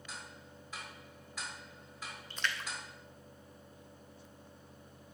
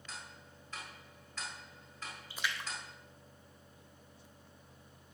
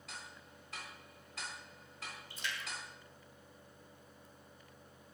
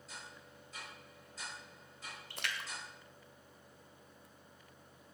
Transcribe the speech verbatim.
(no speech)